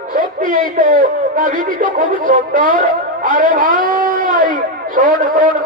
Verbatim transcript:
সত্যি এই তো কাহিনী তো খুব সুন্দর। আরে ভাই শোন শোন